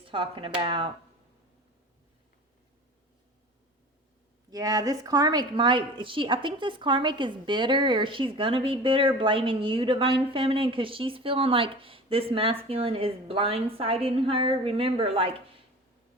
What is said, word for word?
talking about. Yeah, this karmic might, she, I think this karmic is bitter, or she's going to be bitter, blaming you, Divine Feminine, because she's feeling like this masculine is blindsiding her. Remember, like,